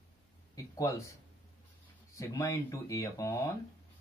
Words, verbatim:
equals sigma into A upon